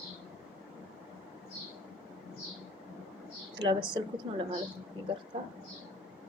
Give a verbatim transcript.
ስላበሰልኩት ነው ለማለት ነው። ይቅርታ።